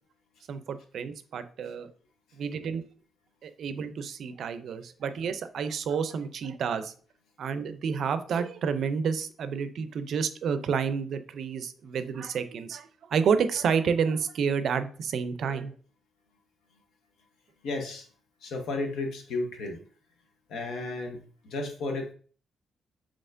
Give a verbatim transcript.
some footprints, but uh, we didn't uh, able to see tigers. But yes, I saw some cheetahs, and they have that tremendous ability to just uh, climb the trees within seconds. I got excited and scared at the same time. Yes, safari trips give thrill. And just for a